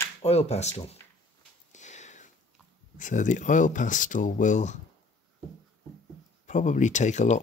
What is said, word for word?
oil pastel. So the oil pastel will probably take a lot